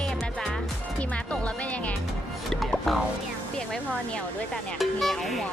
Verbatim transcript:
มนะจ๊ะหิมะตกแล้วเป็นยังไงเปียกเปียกไม่พอเหนียวด้วยจ้ะเนี่ยเหนียวหัว